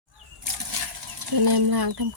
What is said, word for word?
Cho em làm thăm